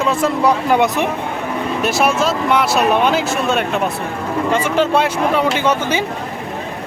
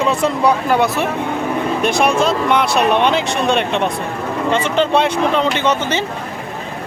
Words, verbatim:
পাচ্ছেন বকনা বাছুর দেশাল জাত, মাশাআল্লাহ অনেক সুন্দর একটা বাছুর। বাছুরটার বয়স মোটামুটি কতদিন?